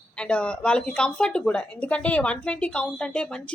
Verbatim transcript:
and వాళ్ళకి comfort కూడా, ఎందుకంటే వన్ ట్వంటీ కౌంట్ అంటే మంచి